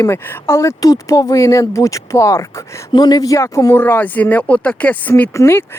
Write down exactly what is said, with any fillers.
Але тут повинен бути парк. Ну ні в якому разі не отаке смітник.